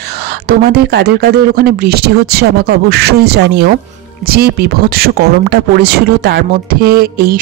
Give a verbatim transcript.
তোমাদের কাদের কাদের ওখানে বৃষ্টি হচ্ছে আমাকে অবশ্যই জানিও। যে বিভৎস গরমটা পড়েছিল তার মধ্যে এই